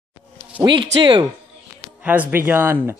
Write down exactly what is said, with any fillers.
Week two has begun.